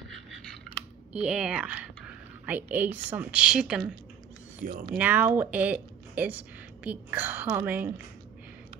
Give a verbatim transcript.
Yeah, I ate some chicken. Yum. Now it is becoming